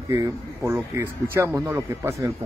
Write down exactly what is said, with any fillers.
que por lo que escuchamos, ¿no? Lo que pasa en el